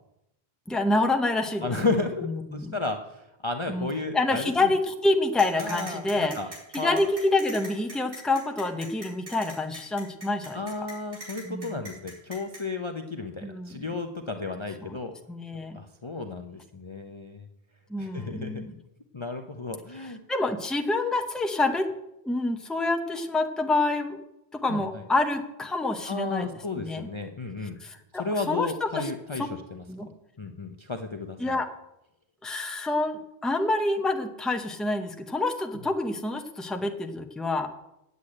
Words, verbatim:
じゃあ、治らないらしいあの、です。うそしん。たら、あ、なんかこうん。ういう、あの、あれですね。左利きみたいな感じああ、なんで、か、左利はあ。きだけど右手を使うことはできるみたいな感じしたんじないじゃないですか。ああ、そういうことなんうん。ですね。矯正はできるみたいな。治うん。療とかではないけそうですど、ね。あ、そうなんですね。うん。なるほど。でも、自分がついしゃべうん、そうやってしまった場合とかはいはい。もあるかもしれなああ、いですそうですよね。ね。うんうん。それはそのどうた人としそい対処してますか？うんうん、聞かせてください。いや、そんあんまりまだ対処してないんですけど、その人と特にその人と喋ってる時は